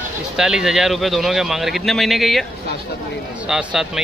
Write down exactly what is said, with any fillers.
पिस्तालीस हज़ार रुपये दोनों के मांग रहे। कितने महीने के ये? सात सात महीने सात सात महीने